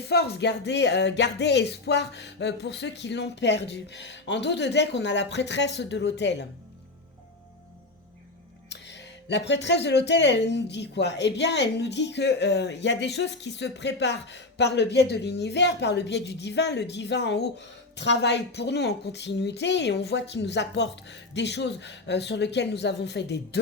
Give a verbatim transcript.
Force, gardez, euh, gardez espoir euh, pour ceux qui l'ont perdu. En dos de deck, on a la prêtresse de l'autel. La prêtresse de l'autel, elle nous dit quoi? Eh bien, elle nous dit qu'il euh, y a des choses qui se préparent par le biais de l'univers, par le biais du divin. Le divin en haut travaille pour nous en continuité et on voit qu'il nous apporte des choses euh, sur lesquelles nous avons fait des